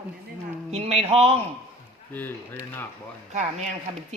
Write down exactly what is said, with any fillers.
หินไม้ทองคือพญานาคบ่ค่ะแม่นค่ะเป็น